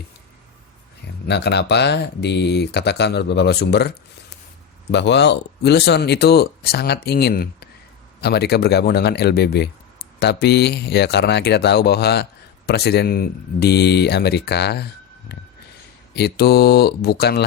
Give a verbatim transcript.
Nah, kenapa dikatakan oleh beberapa sumber bahwa Wilson itu sangat ingin Amerika bergabung dengan L B B. Tapi ya karena kita tahu bahwa presiden di Amerika itu bukanlah